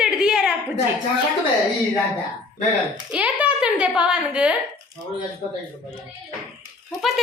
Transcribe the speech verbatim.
ಏತಾತಂದೆ ಪವನ್ಗೆ ಮುಪ್ಪತ್ತೈದು